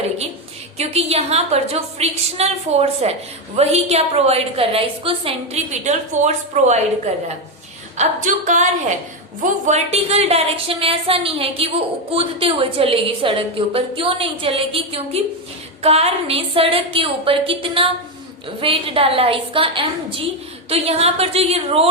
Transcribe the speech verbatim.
करेगी, क्योंकि यहाँ पर जो फ्रिक्शनल फोर्स है वही क्या प्रोवाइड कर रहा है, इसको सेंट्रीपिटल फोर्स प्रोवाइड कर रहा है। अब जो कार है वो वर्टिकल डायरेक्शन में, ऐसा नहीं है कि वो कूदते हुए चलेगी सड़क के ऊपर, क्यों नहीं चलेगी, क्योंकि कार ने सड़क के ऊपर कितना वेट डाला है इसका, एम जी। तो यहाँ पर जो ये रोड